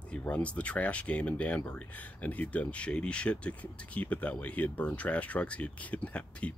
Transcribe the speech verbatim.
He runs the trash game in Danbury, and he'd done shady shit to, to keep it that way. He had burned trash trucks, he had kidnapped people.